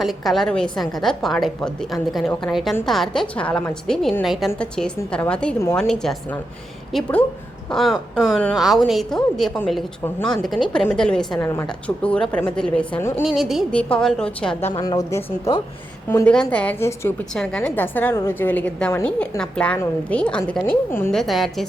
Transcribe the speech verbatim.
మళ్ళీ కలర్ వేసాం కదా పాడైపోద్ది, అందుకని ఒక నైట్ అంతా ఆరితే చాలా మంచిది. నేను నైట్ అంతా చేసిన తర్వాత ఇది మార్నింగ్ చేస్తున్నాను. ఇప్పుడు ఆవు నెయ్యితో దీపం వెలిగించుకుంటున్నాను, అందుకని ప్రమిదలు వేసాను అనమాట, చుట్టూరా ప్రమిదలు వేసాను. నేను ఇది దీపావళి రోజు చేద్దాం అన్న ఉద్దేశంతో ముందుగానే తయారు చేసి చూపించాను, కానీ దసరా రోజు వెలిగిద్దామని నా ప్లాన్ ఉంది, అందుకని ముందే తయారు చేసి